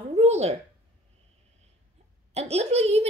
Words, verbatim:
ruler. And literally